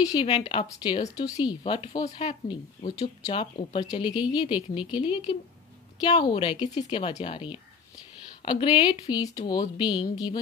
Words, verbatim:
She went upstairs to see what was happening. वो चुपचाप ऊपर चली गई ये देखने के लिए कि क्या हो रहा है, किस चीज की आवाजें आ रही हैं. A great feast was being given